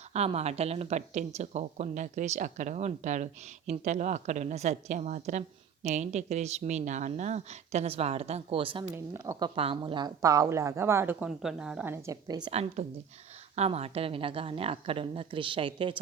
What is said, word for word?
ఆ మాటలను పట్టించుకోకుండా క్రిష్ అక్కడ ఉంటాడు. ఇంతలో అక్కడున్న సత్య మాత్రం, ఏంటి క్రిష్, మీ నాన్న తన స్వార్థం కోసం నిన్ను ఒక పాములా పావులాగా వాడుకుంటున్నాడు అని చెప్పేసి అంటుంది. ఆ మాటలు వినగానే అక్కడున్న క్రిష్ అయితే